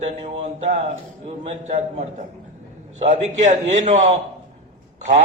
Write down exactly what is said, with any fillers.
ನೀವು ಅಂತ ಇವ್ರ ಮೇಲೆ ಚಾರ್ಜ್ ಮಾಡ್ತಾರೆ. ಸೊ ಅದಕ್ಕೆ ಅದೇನು